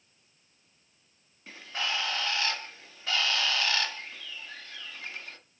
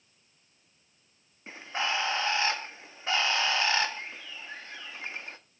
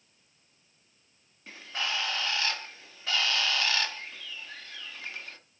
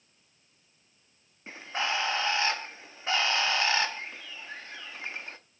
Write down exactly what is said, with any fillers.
(no speech)